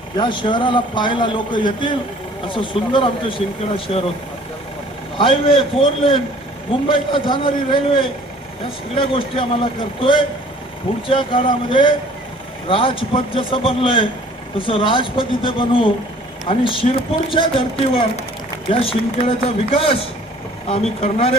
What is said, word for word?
या शहराला पाहायला लोक येतील असं सुंदर आमचं शिंदखेडा शहर होतं. हायवे, फोर लेन, मुंबईला जाणारी रेल्वे, या सगळ्या गोष्टी आम्हाला करतोय. पुढच्या काळामध्ये राजपथ जसं बनलंय तसं राजपथ इथे बनवू आणि शिरपूरच्या धर्तीवर या शिंदखेड्याचा विकास आम्ही करणार आहे.